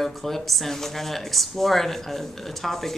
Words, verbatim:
clips, and we're going to explore a, a topic